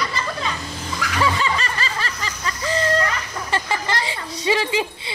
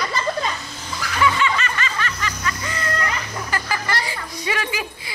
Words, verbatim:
Shruti